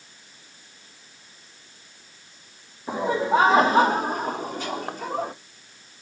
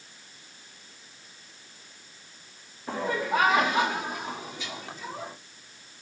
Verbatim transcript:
(no speech)